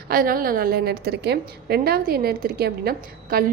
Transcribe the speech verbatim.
அதனால் நான் நல்லெண்ணெய் எடுத்திருக்கேன். ரெண்டாவது என்ன எடுத்திருக்கேன் அப்படின்னா கல்